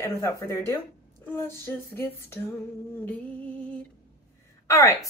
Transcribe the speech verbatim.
And without further ado, let's just get stoned. All right,